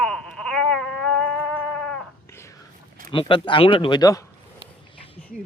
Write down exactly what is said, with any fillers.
মুখটা আঙুলে ধুই দাও